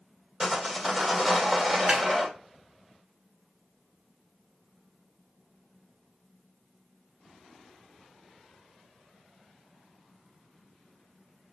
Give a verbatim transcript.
(no speech)